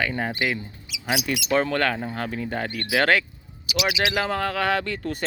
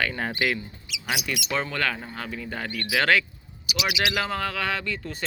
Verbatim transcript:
Kain natin. Hunted formula ng hobby ni Daddy. Direct order lang mga kahabi. two